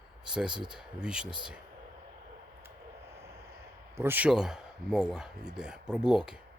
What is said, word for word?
Всесвіт вічності. Про що мова йде? Про блоки.